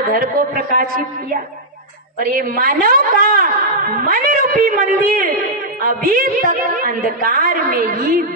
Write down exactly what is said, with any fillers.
घर को प्रकाशित किया और ये मानव का मन रूपी मंदिर अभी तक अंधकार में ही